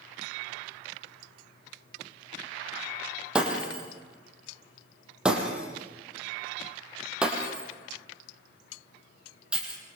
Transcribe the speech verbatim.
(no speech)